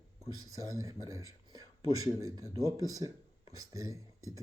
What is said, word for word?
у соціальних мережах. Поширюйте дописи, пости і